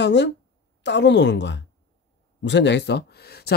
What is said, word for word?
을 따로 노는 거야. 무슨 얘기 했어? 자,